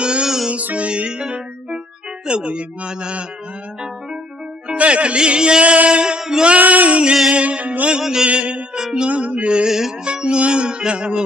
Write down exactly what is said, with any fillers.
ဆွေသက်ဝေငါလာတက်ကလေးရဲ့လွမ်းငယ်လွမ်းငယ်လွမ်းငယ်လွမ်းလာ